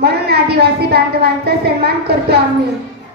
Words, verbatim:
म्हणून आदिवासी बांधवांचा सन्मान करतो आम्ही.